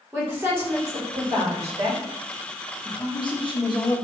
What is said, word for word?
with sentiments of profound respect, the conversation is over.